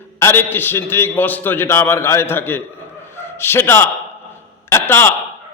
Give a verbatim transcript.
আরেকটি সিনথেটিক বস্ত্র যেটা আমার গায়ে থাকে, সেটা একটা